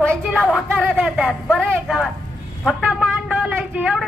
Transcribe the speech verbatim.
वैजीला होकार देतात. बरं आहे का? फक्त मान डोलायची एवढं